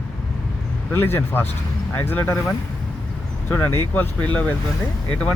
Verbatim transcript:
Release చేయండి fast. Accelerator ఇవ్వండి. చూడండి ఈక్వల్ స్పీడ్లో వెళ్తుంది. ఎటువంటి